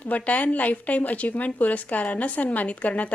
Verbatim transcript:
व tan lifetime achievement पुरस्कारानं सन्मानित करण्यात आलं.